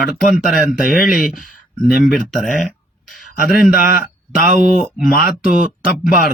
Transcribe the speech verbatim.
ನಡ್ಕೊತಾರೆ ಅಂತ ಹೇಳಿ ನಂಬಿರ್ತಾರೆ. ಅದರಿಂದ ತಾವು ಮಾತು ತಪ್ಪಬಾರ್ದು.